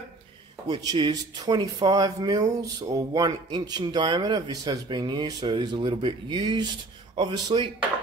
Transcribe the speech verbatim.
which is twenty-five mils or one inch in diameter. This has been used, so it is a little bit used, obviously.